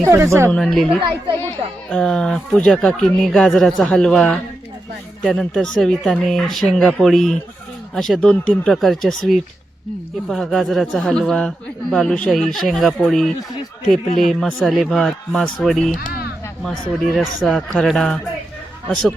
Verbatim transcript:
बनवून आणलेली. पूजा काकींनी गाजराचा हलवा, त्यानंतर सविताने शेंगापोळी, अशा दोन तीन प्रकारच्या स्वीट. हे पहा, गाजराचा हलवा, बालुशाही, शेंगापोळी, थेपले, मसाले भात, मासवडी, मासवडी रस्सा, खरडा, असं